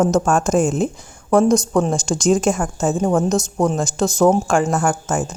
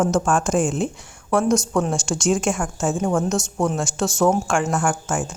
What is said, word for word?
ಒಂದು ಪಾತ್ರೆಯಲ್ಲಿ ಒಂದು ಸ್ಪೂನ್ನಷ್ಟು ಜೀರಿಗೆ ಹಾಕ್ತಾ ಇದ್ದೀನಿ, ಒಂದು ಸ್ಪೂನ್ನಷ್ಟು ಸೋಂಪು ಕಾಳನ್ನ ಹಾಕ್ತಾ ಇದ್ದೀನಿ.